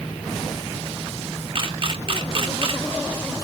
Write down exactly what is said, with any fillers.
(no speech)